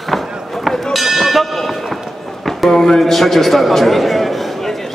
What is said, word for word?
Mamy trzecie starcie.